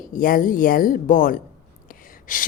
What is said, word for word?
L L ball.